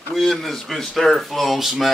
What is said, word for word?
We in this bitch third floor on smash.